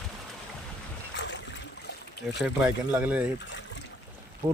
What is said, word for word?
एक side dragon लागले आहेत.